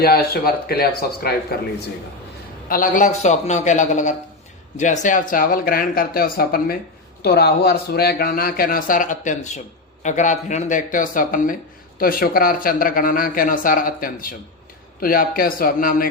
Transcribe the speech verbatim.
शिवार्थ के लिए आप सब्सक्राइब कर लीजिएगा। अलग अलग स्वप्नों के अलग अलग अर्थ। जैसे आप चावल ग्रहण करते हो स्वप्न में तो राहु और सूर्य गणना के अनुसार अत्यंत शुभ। अगर आप हिरण देखते हो स्वप्न में तो शुक्र और चंद्र गणना के अनुसार अत्यंत शुभ। तो जो आपके स्वप्न